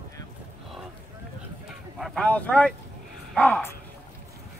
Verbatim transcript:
My pal's right. Ah.